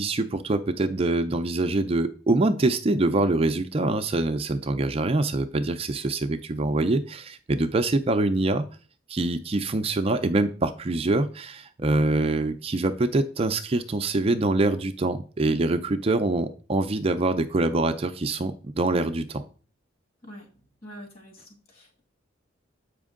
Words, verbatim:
judicieux pour toi peut-être de d'envisager de au moins de tester, de voir le résultat, hein, ça ne ça ne t'engage à rien, ça veut pas dire que c'est ce C V que tu vas envoyer, mais de passer par une I A qui qui fonctionnera et même par plusieurs, heu, qui va peut-être inscrire ton C V dans l'air du temps et les recruteurs ont envie d'avoir des collaborateurs qui sont dans l'air du temps. Ouais, ouais, ouais, tu raison.